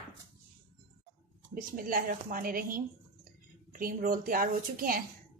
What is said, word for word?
बिस्मिल्लाहिर्रहमानिर्रहीम। Cream roll तैयार हो चुके हैं।